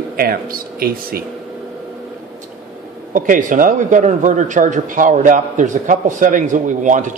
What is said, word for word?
amps A C. Okay, so now that we've got our inverter charger powered up, there's a couple settings that we want to